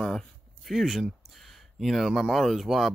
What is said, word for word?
uh, Fusion, you know, my motto is why